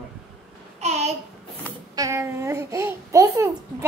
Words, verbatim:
And um, this is